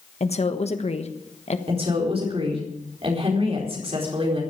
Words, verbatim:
And so it was agreed. And, and so it was agreed. And Henriette successfully lived